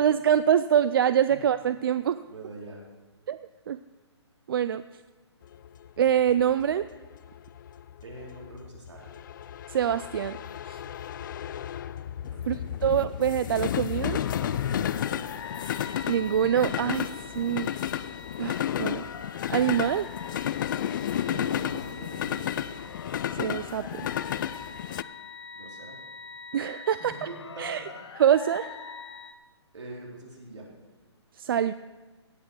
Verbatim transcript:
Entonces canto stop ya, ya se acabaste el tiempo. Bueno, ya. Bueno. Eh, nombre. Eh, nombre César. Sebastián. Fruto, vegetal o comido. Ninguno. Ay, sí. Animal. Sí, un sapo. No sé. Cosa. Eh, pues así ya. Sal.